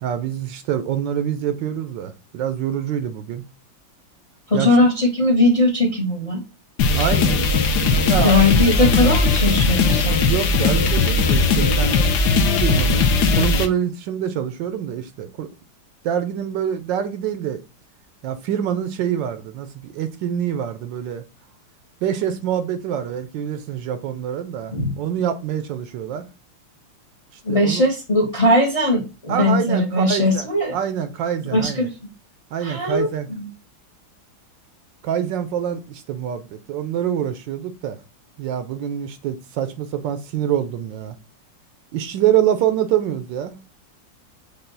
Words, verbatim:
Ya biz işte onları biz yapıyoruz da biraz yorucuydu bugün. Yaş... Fotoğraf çekimi, video çekimi mi? Aynen. Ya. Dergide falan mı çalışıyorsun? Yok, dergide işte. Kurumsal iletişimde çalışıyorum da işte derginin böyle, dergi değil de ya firmanın şeyi vardı, nasıl bir etkinliği vardı, böyle beş S muhabbeti var, belki bilirsin Japonların da, onu yapmaya çalışıyorlar. İşte beş S onu... bu Kaizen benzeri beş S mi? Aynen Kaizen. Başka aynen. Bir... aynen Kaizen. Kaizen falan işte muhabbeti. Onlara uğraşıyorduk da. Ya bugün işte saçma sapan sinir oldum ya. İşçilere laf anlatamıyoruz ya.